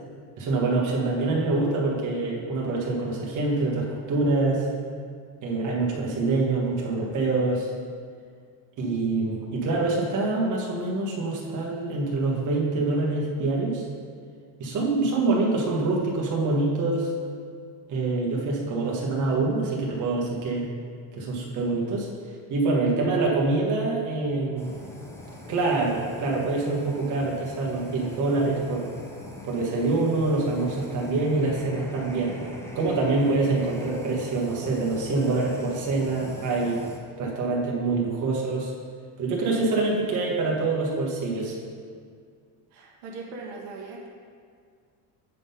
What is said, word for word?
Es una buena opción también. A mí me gusta porque uno aprovecha de conocer gente de otras culturas. Eh, hay muchos brasileños, muchos europeos. Y, y claro, eso está más o menos un hostal entre los veinte dólares diarios. Y son, son bonitos, son rústicos, son bonitos. Eh, yo fui hace como dos semanas a uno, así que te puedo decir que, que son súper bonitos. Y bueno, el tema de la comida, eh, claro, claro, puede ser un poco caro, quizás los diez dólares por, por desayuno, los almuerzos también y las cenas también. Como también puedes encontrar precios, no sé, de los cien dólares por cena, hay restaurantes muy lujosos, pero yo creo sinceramente que hay para todos los bolsillos. Oye, pero no sabía